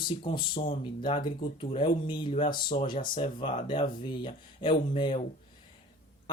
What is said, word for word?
se consome da agricultura é o milho, é a soja, é a cevada, é a aveia, é o mel.